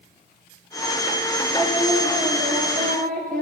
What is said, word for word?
(no speech)